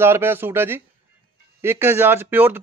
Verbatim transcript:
हज़ार रुपये का सूट है जी, एक हज़ार च प्योर